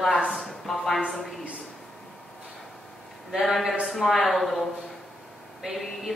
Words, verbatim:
Last, I'll find some peace. Then I'm going to smile a little, maybe even